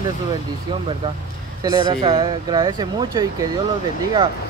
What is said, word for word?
de su bendición, ¿verdad? Se les sí. agradece mucho y que Dios los bendiga